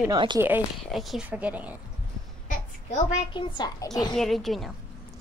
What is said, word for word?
Juno, I keep, I, I keep forgetting it. Let's go back inside. Get rid of Juno.